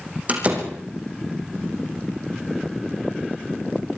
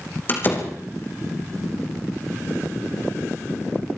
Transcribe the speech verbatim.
(no speech)